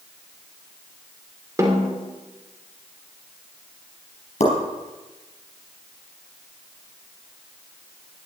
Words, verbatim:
(no speech)